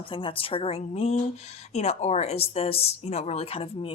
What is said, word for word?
something that's triggering me, you know, or is this, you know, really kind of